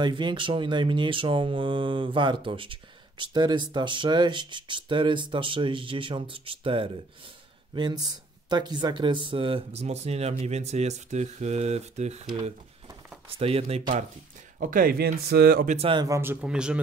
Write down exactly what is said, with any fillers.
największą i najmniejszą wartość. czterysta sześć, czterysta sześćdziesiąt cztery. Więc taki zakres wzmocnienia mniej więcej jest w tych, w tych, z tej jednej partii. Ok, więc obiecałem Wam, że pomierzymy